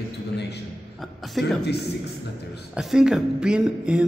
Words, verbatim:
to the nation. I think thirty-six I've, letters. I think I've been in